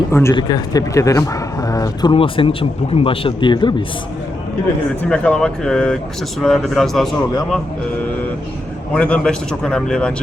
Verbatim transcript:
Öncelikle tebrik ederim. E, turnuva senin için bugün başladı diyebilir miyiz? Evet, ritim yakalamak e, kısa sürelerde biraz daha zor oluyor ama e, oynadığım beş de çok önemli bence.